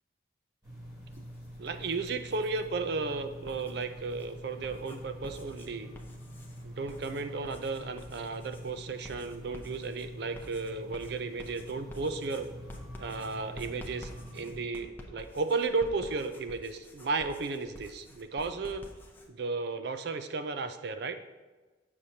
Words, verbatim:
Like use it for your per- uh, uh, like uh, for their own purpose only. Don't comment on other uh, other post section. Don't use any like uh, vulgar images. Don't post your uh, images in the like openly. Don't post your images. My opinion is this because uh, the lots of scammer are there, right?